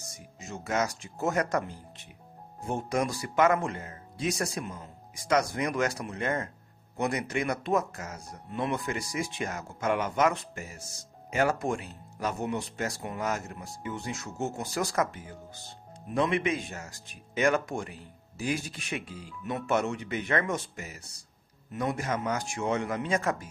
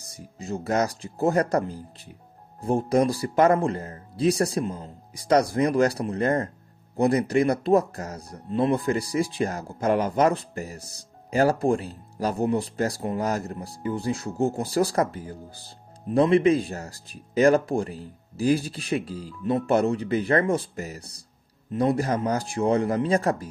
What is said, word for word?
Se julgaste corretamente. Voltando-se para a mulher, disse a Simão: Estás vendo esta mulher? Quando entrei na tua casa, não me ofereceste água para lavar os pés. Ela, porém, lavou meus pés com lágrimas e os enxugou com seus cabelos. Não me beijaste. Ela, porém, desde que cheguei, não parou de beijar meus pés. Não derramaste óleo na minha cabeça.